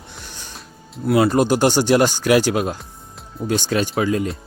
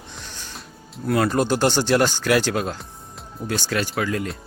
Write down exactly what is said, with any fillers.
म्हटलं होतं तसंच याला स्क्रॅच आहे बघा, उभे स्क्रॅच पडलेले.